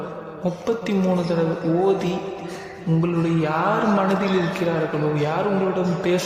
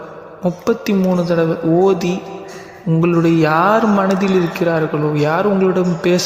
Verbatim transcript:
முப்பத்தி மூணு தடவை ஓதி உங்களுடைய யார் மனதில் இருக்கிறார்களோ, யார் உங்களிடம் பேச